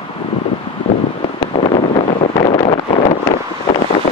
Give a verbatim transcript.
(no speech)